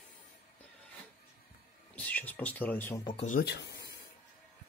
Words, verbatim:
Сейчас постараюсь вам показать.